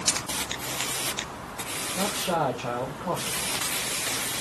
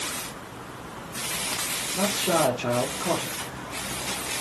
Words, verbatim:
Not shy, child. Come on.